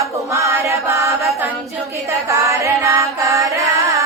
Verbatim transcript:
కుమార భావ కంజుకిత కారణాకార